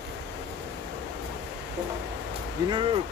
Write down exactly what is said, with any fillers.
비늘